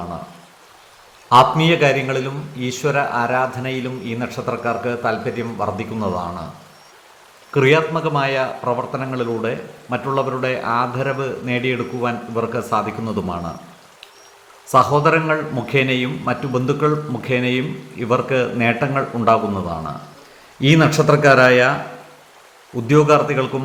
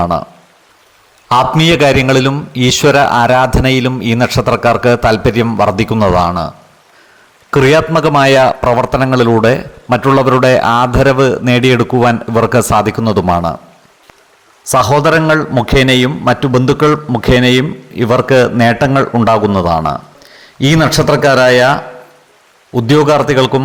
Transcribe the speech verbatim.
ആണ്. ആത്മീയ കാര്യങ്ങളിലും ഈശ്വര ആരാധനയിലും ഈ നക്ഷത്രക്കാർക്ക് താല്പര്യം വർദ്ധിക്കുന്നതാണ്. ക്രിയാത്മകമായ പ്രവർത്തനങ്ങളിലൂടെ മറ്റുള്ളവരുടെ ആദരവ് നേടിയെടുക്കുവാൻ ഇവർക്ക് സാധിക്കുന്നതുമാണ്. സഹോദരങ്ങൾ മുഖേനയും മറ്റു ബന്ധുക്കൾ മുഖേനയും ഇവർക്ക് നേട്ടങ്ങൾ ഉണ്ടാകുന്നതാണ്. ഈ നക്ഷത്രക്കാരായ ഉദ്യോഗാർത്ഥികൾക്കും